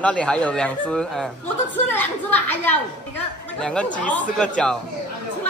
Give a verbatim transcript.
那里还有两只，嗯。我都吃了两只了，还有那个两个鸡四个脚。